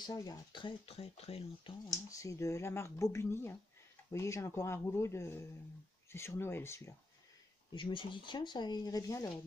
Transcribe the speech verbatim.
Ça, il y a très très très longtemps. Hein. C'est de la marque Bobuni. Hein. Vous voyez, j'ai encore un rouleau de... C'est sur Noël, celui-là. Et je me suis dit, tiens, ça irait bien là.